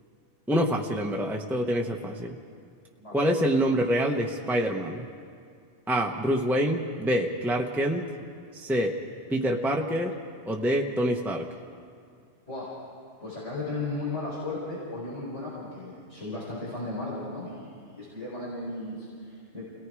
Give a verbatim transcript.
Uno fácil, en verdad. Esto tiene que ser fácil. ¿Cuál es el nombre real de Spider-Man? A. Bruce Wayne. B. Clark Kent. C. Peter Parker. O D. Tony Stark. Wow, pues acabas de tener muy mala suerte, o yo muy buena, porque soy bastante fan de Marvel, ¿no? Y estoy de manera